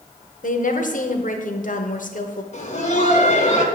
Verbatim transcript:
They had never seen a breaking done more skillfully.